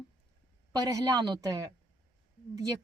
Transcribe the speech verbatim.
переглянути,